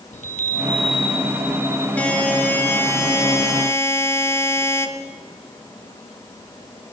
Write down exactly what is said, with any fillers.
(no speech)